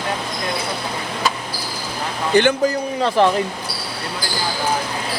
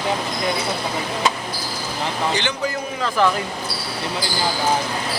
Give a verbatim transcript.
Ilan ba yung nasa akin? Lima rin yata.